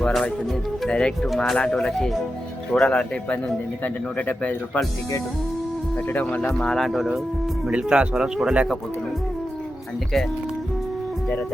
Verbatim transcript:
వరం అవుతుంది. డైరెక్ట్ మా లాంటి వాళ్ళకి చూడాలంటే ఇబ్బంది ఉంది, ఎందుకంటే నూట డెబ్బై ఐదు రూపాయలు టికెట్ పెట్టడం వల్ల మా లాంటి వాళ్ళు మిడిల్ క్లాస్ వాళ్ళు చూడలేకపోతున్నాం. అందుకే జర